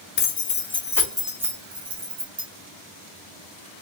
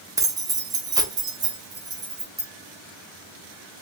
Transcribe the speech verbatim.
(no speech)